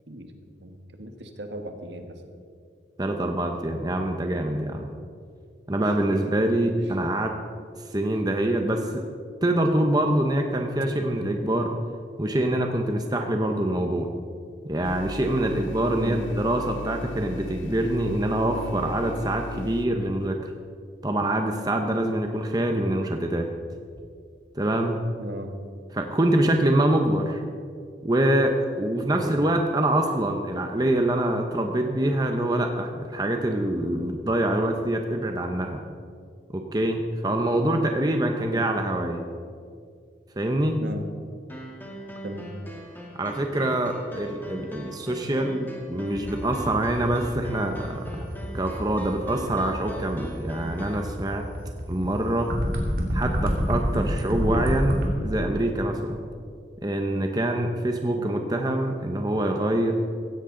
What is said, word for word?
كتير، ما كمّلتش تلات، أربع أيام مثلًا. تلات، أربع أيام، يا عم أنت جامد يا عم. أنا بقى بالنسبة لي أنا قعدت السنين دهيّة، بس تقدر تقول برضه إن هي كان فيها شيء من الإجبار، وشيء إن أنا كنت مستحلي برضه الموضوع. يعني شيء من الإجبار إن هي الدراسة بتاعتي كانت بتجبرني إن أنا أوفّر عدد ساعات كبير للمذاكرة. طبعًا عدد الساعات ده لازمًا يكون خالي من المشتتات، تمام؟ آه. فكنت بشكلٍ ما مُجبر. و وفي نفس الوقت أنا أصلًا العقلية اللي أنا اتربيت بيها اللي هو لأ، الحاجات اللي بتضيّع الوقت ديّة ابعد عنها، أوكي؟ فالموضوع تقريبًا كان جاي على هوايا، فاهمني؟ آه. تمام. على فكرة ال ال السوشيال مش بتأثّر علينا بس إحنا كأفراد، ده بتأثّر على شعوب كاملة. يعني أنا سمعت مرّة حتى في أكتر الشعوب وعيًا زي أمريكا مثلًا، إن كان فيسبوك متّهم إن هو يغيّر